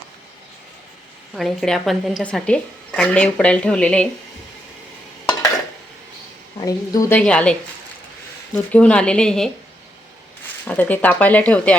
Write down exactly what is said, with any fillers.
आणि इकडे आपण त्यांच्यासाठी अंडे उकडायला ठेवलेले आणि दूधही आले, दूध घेऊन आलेले हे. आता ते तापायला ठेवते.